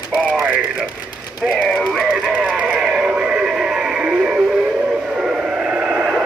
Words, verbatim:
Mine forever!